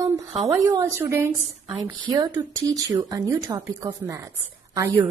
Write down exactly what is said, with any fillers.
Um, how are you all students? I am here to teach you a new topic of maths. Are you